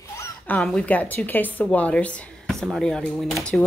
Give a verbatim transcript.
Um, we've got two cases of waters. Somebody already went into